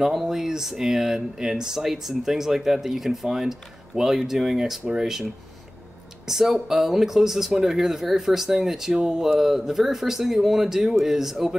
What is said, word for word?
anomalies and, and sites and things like that that you can find while you're doing exploration. So uh, let me close this window here. The very first thing that you'll, uh, the very first thing that you want to do is open